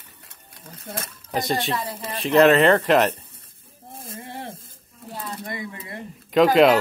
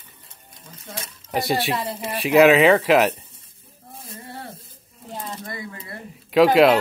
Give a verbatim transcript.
I said she, she got her hair cut. Oh, yeah. Yeah. Coco.